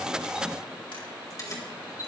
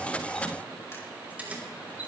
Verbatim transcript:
(no speech)